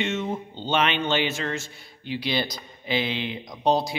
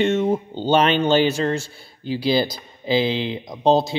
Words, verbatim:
two line lasers. You get a, a ball tube